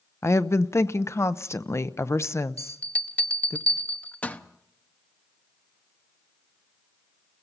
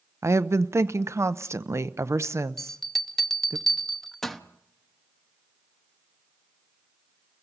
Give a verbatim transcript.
I have been thinking constantly ever since.